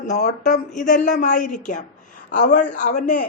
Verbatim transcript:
നോട്ടം ഇതെല്ലാം ആയിരിക്കാം. അവൾ അവനെ